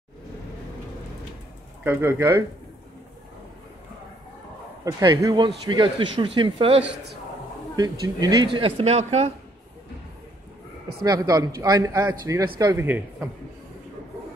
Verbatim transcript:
Go, go, go. Okay, who wants to go to the shooting first? Do you need Estamelka? Estamelka, darling. I, actually, let's go over here. Come.